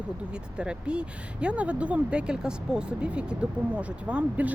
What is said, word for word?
від терапії. Я наведу вам декілька способів, які допоможуть вам більш